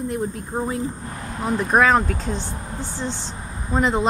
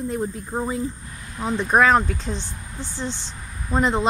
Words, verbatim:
They would be growing on the ground because this is one of the